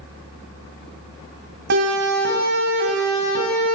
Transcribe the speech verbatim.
(no speech)